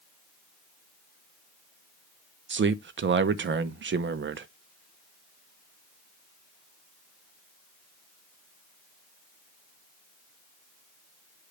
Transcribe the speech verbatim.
"Sleep till I return," she murmured.